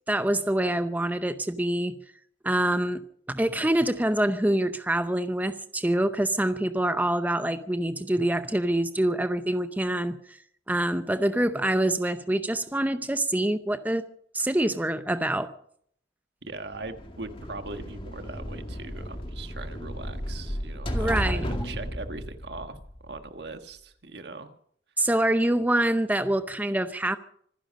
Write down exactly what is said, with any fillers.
that was the way I wanted it to be. Um, it kind of depends on who you're traveling with too, because some people are all about like, we need to do the activities, do everything we can. Um, but the group I was with, we just wanted to see what the cities were about. Yeah, I would probably be more that way too. I'm just trying to relax, you know, right. Check everything off on a list, you know. So are you one that will kind of have